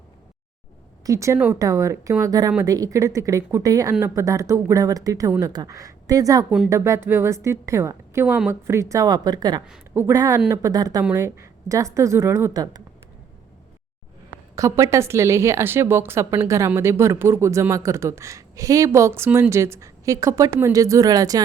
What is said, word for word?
Kitchen ओटावर किंवा घरामध्ये इकडे तिकडे कुठेही अन्नपदार्थ उघड्यावरती ठेवू नका. ते झाकून डब्यात व्यवस्थित ठेवा किंवा मग फ्रीजचा वापर करा. उघड्या अन्नपदार्थामुळे जास्त झुरळ होतात. खपट असलेले हे असे बॉक्स आपण घरामध्ये भरपूर जमा करतो. हे बॉक्स म्हणजेच हे खपट म्हणजे झुरळाचे